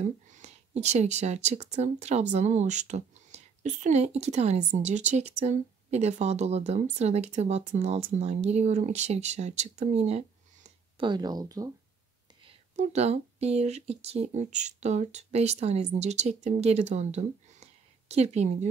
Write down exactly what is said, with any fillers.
İkişer ikişer çıktım. Trabzanım oluştu. Üstüne iki tane zincir çektim. Bir defa doladım. Sıradaki tığ battının altından giriyorum. İkişer ikişer çıktım. Yine böyle oldu. Burada bir, iki, üç, dört, beş tane zincir çektim. Geri döndüm. Kirpiğimi